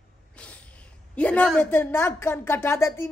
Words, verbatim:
Ia na meter nakan kata dati